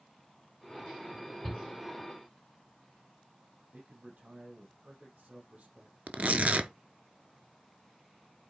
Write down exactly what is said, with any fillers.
He could retire with perfect self-respect.